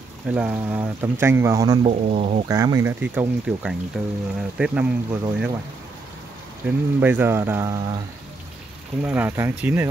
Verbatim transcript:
Đây là tấm tranh và hòn non bộ hồ cá mình đã thi công tiểu cảnh từ Tết năm vừa rồi nhé các bạn. Đến bây giờ là cũng đã là tháng chín này.